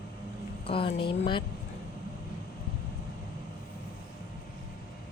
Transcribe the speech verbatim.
ก็นี้มัด